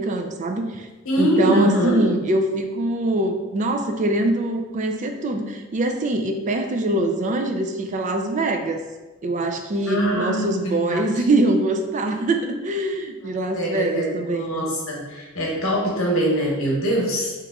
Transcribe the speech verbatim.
canto, sabe? Sim, Então, assim, aham. eu fico, nossa, querendo conhecer tudo. E assim, e perto de Los Angeles fica Las Vegas. Eu acho que nossos Ah, boys verdade. iam gostar de Las Vegas É, também. nossa, é top também, né? Meu Deus.